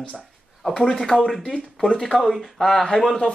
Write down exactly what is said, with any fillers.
ፖለቲካው ርዲት ፖለቲካው ሃይማኖታው